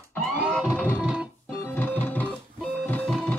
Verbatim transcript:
(no speech)